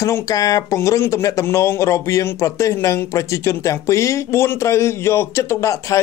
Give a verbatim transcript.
ขนมกาปงรึงตำแหน่งตำนองรอเวียงประเทศนังประชาชนแต่งปีบุญไตรยกจัตุดาไทย